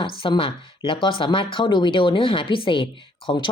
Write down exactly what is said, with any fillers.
สมัครแล้วก็สามารถเข้าดูวิดีโอเนื้อหาพิเศษของ